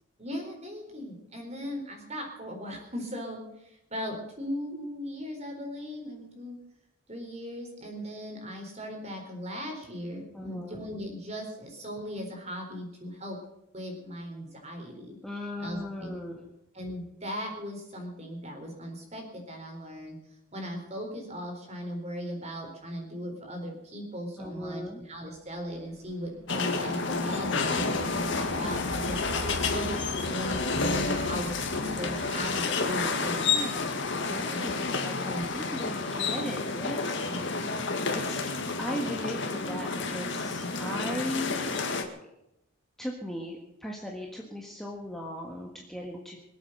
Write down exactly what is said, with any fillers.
Yeah, thank you. And then I stopped for a while. So about two years, I believe, maybe two, three years. And then I started back last year doing it just solely as a hobby to help with my anxiety. I was like, Mm. and that was something that was unexpected that I learned when I focus off trying to worry about trying to do it for other people so much Mhm. and how to sell it and see what brings in the money. I started really beginning to learn how to focus on the things that matter and get myself on business I get it, yes. I relate to that because I took me personally, it took me so long to get into